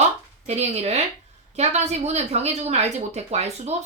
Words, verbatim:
대리행위를. 계약당시 무는 병의 죽음을 알지 못했고 알 수도